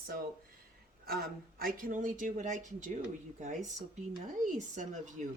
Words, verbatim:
So um, I can only do what I can do, you guys. So be nice, some of you.